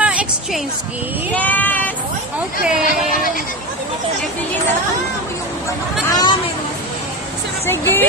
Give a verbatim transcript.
Uh, exchange gift? Yes! Okay. Ah, sige.